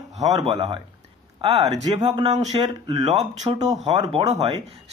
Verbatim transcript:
হর বলা হয়। আর যে ভগ্নাংশের লব ছোট হর বড় হয়